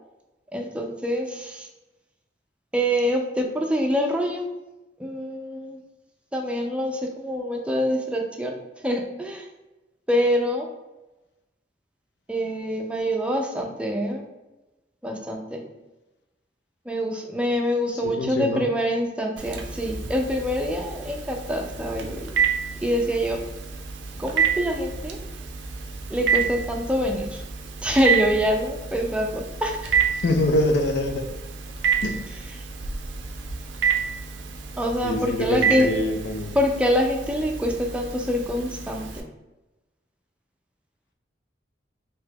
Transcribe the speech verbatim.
Entonces, eh, opté por seguirle el rollo. Mm, también lo usé como un método de distracción, pero eh, me ayudó bastante, ¿eh? Bastante. Me, gus- me, me gustó Sí, mucho de funcionó. primera instancia, sí. El primer día encantada estaba yo. Y decía yo, ¿cómo es que la gente le cuesta tanto venir? Yo ya no pensando. O sea, Sí, ¿por sí, qué a la que, realmente como... ¿por qué a la gente le cuesta tanto ser constante?